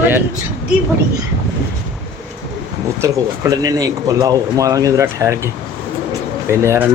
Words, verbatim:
ਛੱਡੀ ਬੜੀ ਕਬੂਤਰ ਹੋਰ ਖੜਨੇ ਨੇ, ਇੱਕ ਪੱਲਾ ਹੋਰ ਮਾਰਾਂਗੇ ਜਰਾ ਠਹਿਰ ਕੇ ਪਹਿਲੇ ਯਾਰ